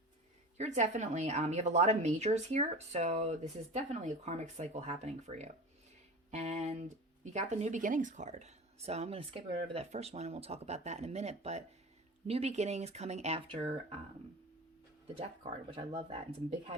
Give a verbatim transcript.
You're definitely, um, you have a lot of majors here, so this is definitely a karmic cycle happening for you. And you got the New Beginnings card. So I'm going to skip right over that first one, and we'll talk about that in a minute. But New Beginnings coming after um, the Death card, which I love that, and some big happy